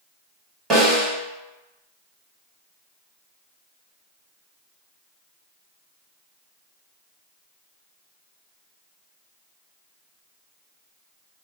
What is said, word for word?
(no speech)